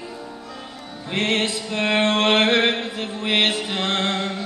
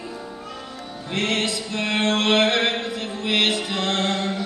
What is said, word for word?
Whisper words of wisdom.